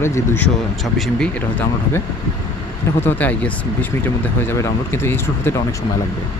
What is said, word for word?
যে দুইশো ছাব্বিশ এমবি এটা হয়তো ডাউনলোড হবে। এটা হতে হতে আই গেস বিশ মিনিটের মধ্যে হয়ে যাবে ডাউনলোড, কিন্তু ইনস্টল হতে এটা অনেক সময় লাগবে।